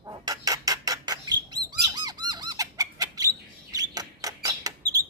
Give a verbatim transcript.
(no speech)